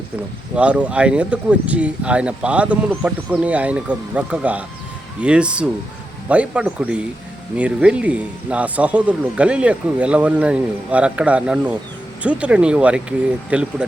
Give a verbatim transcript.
వారు ఆయన యొద్దకు వచ్చి ఆయన పాదములు పట్టుకొని ఆయనకు మొక్కగా, యేసు భయపడకుడి, మీరు వెళ్ళి నా సహోదరులు గలిలయకు వెళ్ళవలనని వారు అక్కడ నన్ను చూతురని వారికి తెలుపుడని